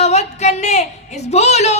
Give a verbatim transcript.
वक्त करने इस भूलो